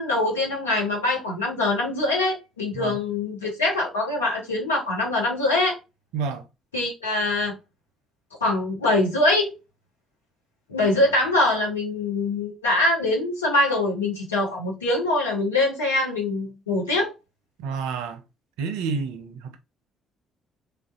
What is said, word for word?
đầu tiên trong ngày mà bay khoảng năm giờ năm rưỡi đấy. Bình thường vâng. Vietjet họ có cái bạn chuyến vào khoảng năm giờ năm rưỡi ấy. Vâng. Thì à, khoảng bảy rưỡi bảy rưỡi tám giờ là mình đã đến sân bay rồi, mình chỉ chờ khoảng một tiếng thôi là mình lên xe mình ngủ tiếp. À, thế thì